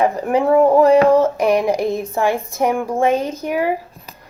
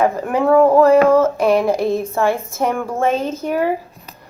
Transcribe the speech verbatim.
I have mineral oil and a size ten blade here.